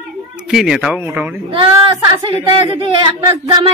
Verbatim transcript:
কি নিয়ে তাও মোটামুটি শাশুড়িতে যদি একটা জামাই